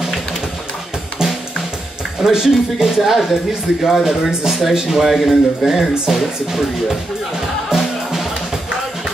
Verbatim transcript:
And I shouldn't forget to add that he's the guy that owns the station wagon and the van, so that's a pretty... Uh,